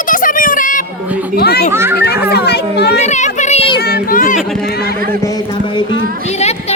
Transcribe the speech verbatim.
Ito sa mo yung rep! Hoy! Hindi mo sa mic mo! Referee! I-rep